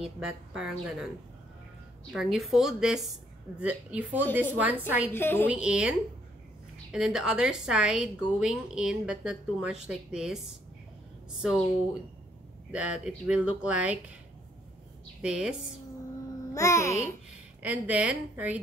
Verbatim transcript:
But parang ganon. Parang you fold this, the, you fold this one side going in, and then the other side going in, but not too much like this, so that it will look like this. Okay, and then are you